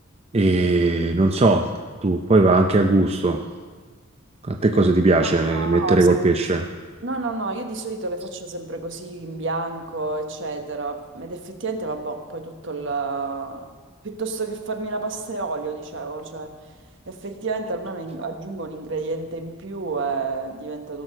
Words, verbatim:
E non so, tu poi va anche a gusto. A te cosa ti piace No, no, mettere col se- pesce? no, no, no, io di solito le faccio sempre così in bianco, eccetera. Ed effettivamente, vabbè, poi tutto il... piuttosto che farmi la pasta e olio, dicevo, cioè, effettivamente a me mi aggiungo un ingrediente in più e diventa tutto